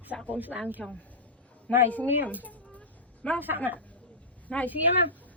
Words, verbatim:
Dạ con sang chồng. Này xin em. Mang sẵn ạ. Này xin em.